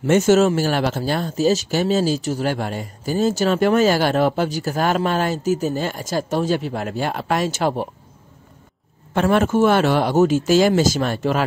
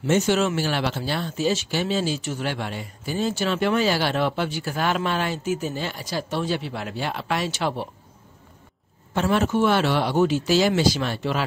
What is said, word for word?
Mesoro Mingala Bacamia, the H came in to the library. The Nichon Piamayaga, Pubji Kazar Marine Titine, a chat Tonja Pibarabia, a pine chabo. Parmarcuado, a goody Tea Meshima,